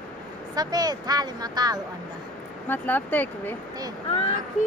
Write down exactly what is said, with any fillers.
सफेद थाली में कालो अंडा मतलब देख वे